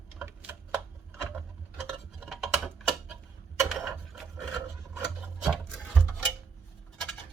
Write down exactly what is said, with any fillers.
(no speech)